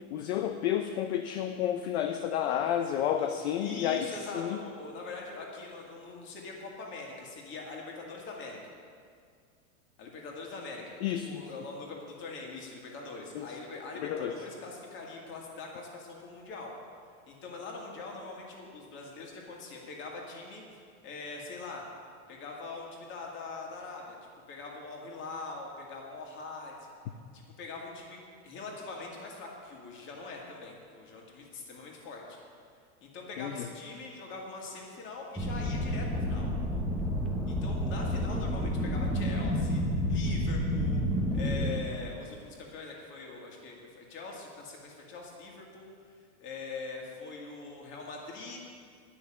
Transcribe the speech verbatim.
os europeus competiam com o finalista da Ásia ou algo assim, Isso, e aí sim... Na verdade, aqui não, não seria Copa América, seria a Libertadores da América. A Libertadores da América. Isso. É o nome do, do torneio, isso, Libertadores. Isso. Aí, a Libertadores, Libertadores classificaria, dá classificação para o Mundial. Então, mas lá no Mundial, normalmente os brasileiros, o que acontecia? Pegava time, é, sei lá, pegava um time da, da, da Arábia, tipo, pegava o Al-Hilal, pegava o Al-Had, tipo, pegava um time relativamente mais fraco, que hoje já não é também, hoje é um time extremamente forte. Então pegava esse time, jogava uma semifinal e já ia direto para a final. Então na final normalmente pegava Chelsea, Liverpool, é, os últimos campeões aqui foi, eu acho que foi Chelsea, na sequência foi Chelsea, Liverpool, é, foi o Real Madrid,